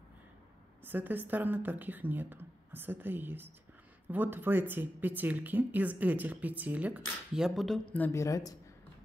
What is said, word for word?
С этой стороны таких нету, а с этой есть. Вот в эти петельки, из этих петелек я буду набирать